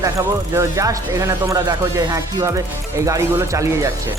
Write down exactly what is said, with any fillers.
দেখাবো যে জাস্ট এখানে তোমরা দেখো যে হ্যাঁ কীভাবে এই গাড়িগুলো চালিয়ে যাচ্ছে।